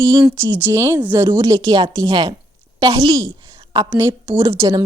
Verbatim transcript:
तीन चीज़ें ज़रूर लेके आती हैं। पहली, अपने पूर्व जन्म